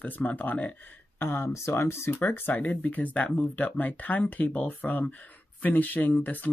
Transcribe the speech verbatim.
this month on it. Um, so I'm super excited because that moved up my timetable from finishing this